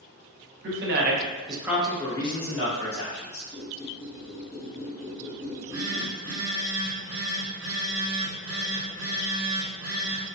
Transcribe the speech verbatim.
Proof fanatic is prompting for reasons enough for its actions.